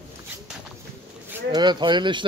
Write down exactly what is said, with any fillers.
Evet, hayırlı işler.